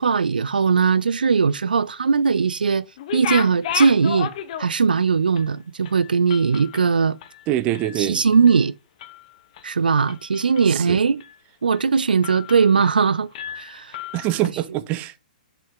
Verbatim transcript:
化以后呢，就是有时候他们的一些意见和建议还是蛮有用的，就会给你一个对对对提对，醒你，是吧？提醒你，是。哎，我这个选择对吗？是，